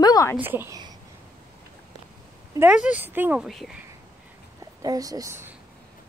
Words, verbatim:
Move on, just kidding. There's this thing over here. There's this